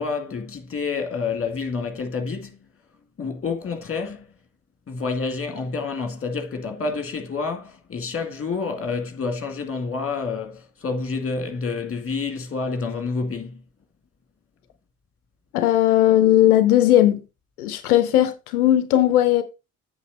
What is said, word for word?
de quitter euh, la ville dans laquelle tu habites ou au contraire voyager en permanence. C'est-à-dire que tu n'as pas de chez toi et chaque jour euh, tu dois changer d'endroit, euh, soit bouger de, de- de ville, soit aller dans un nouveau pays. Euh, la deuxième, je préfère tout le temps voyager.